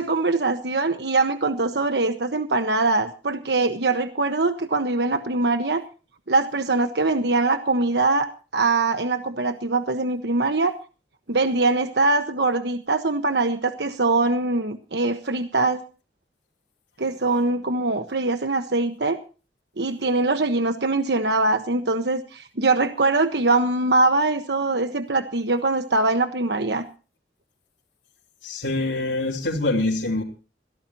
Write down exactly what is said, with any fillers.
conversación y ya me contó sobre estas empanadas, porque yo recuerdo que cuando iba en la primaria, las personas que vendían la comida ah, en la cooperativa pues de mi primaria, vendían estas gorditas o empanaditas que son eh, fritas, que son como freídas en aceite y tienen los rellenos que mencionabas. Entonces, yo recuerdo que yo amaba eso, ese platillo cuando estaba en la primaria. Sí, es que es buenísimo.